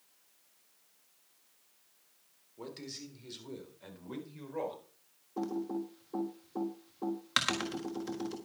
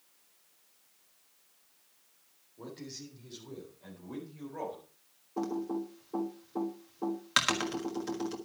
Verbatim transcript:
What is in his will, and will he roll?